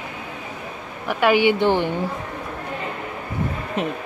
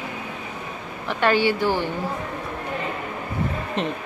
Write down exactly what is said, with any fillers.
What are you doing?